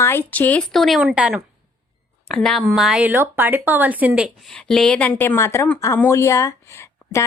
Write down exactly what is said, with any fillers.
మాయ చేస్తూనే ఉంటాను, నా మాయలో పడిపోవలసిందే, లేదంటే మాత్రం అమూల్య